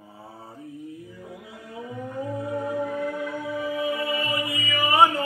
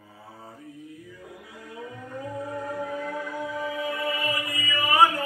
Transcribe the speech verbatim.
Maria.